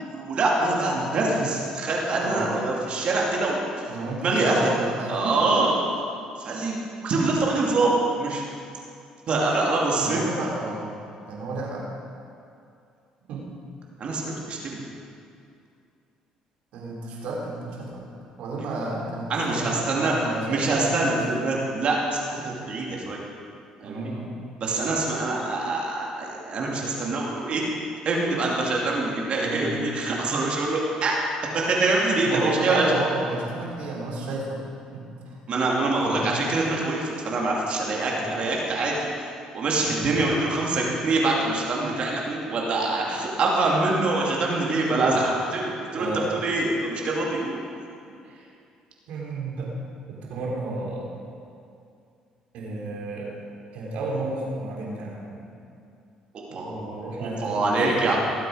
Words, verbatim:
ولا نفس تخيل انا في الشارع كده ودماغي قافله اه فقال لي اكتب لي الطريق من فوق مش فانا بصيت يعني هو ده حق انا سمعته بيشتمني انت مش متأكد مش متأكد وبعدين ما انا مش هستنى مش هستنى لا بعيده شويه فاهمني بس انا اسمع انا انا مش هستناه ايه ابني بعد ما شغال من كده ايه اصلا مش هقول له انا ابني ده مش ما انا انا ما اقول لك عشان كده دماغي وقفت فانا ما عرفتش الاقيك الاقيك عادي وماشي في الدنيا واديله خمسة جنيه بعد ما شتمني فعلا ولا افهم منه هو شتمني ليه ولا ازعل قلت له انت بتقول ايه مش كده راضي كنت مرة كانت أول مرة أخرج مع بنت يعني اوبا اوبا عليك يا عم